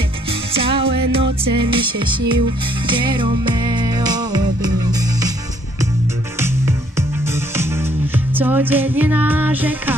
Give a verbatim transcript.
Całe noce mi się śnił, gdzie Romeo był. Codziennie narzekał.